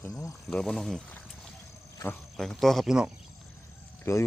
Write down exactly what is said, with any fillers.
เห็นไหมเหลือบนน้องนี่อ่ะไปกันต่อครับพี่น้องเหลืออยู่